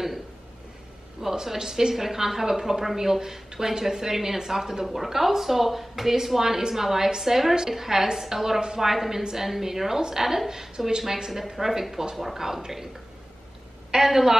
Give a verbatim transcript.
well, so I just physically can't have a proper meal twenty or thirty minutes after the workout. So this one is my Lifesavers. It has a lot of vitamins and minerals added, so which makes it a perfect post-workout drink. And the last